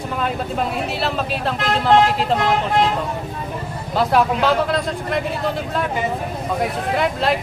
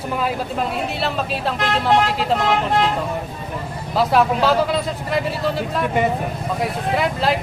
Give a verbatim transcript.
Sa mga iba't ibang, hindi lang makita ang pwede makikita mga tools dito. Basta kung bago ka lang subscriber dito ng vlog, okay, subscribe, like,